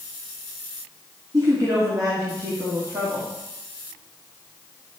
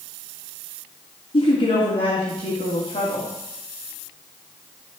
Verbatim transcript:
He could get over that if you take a little trouble.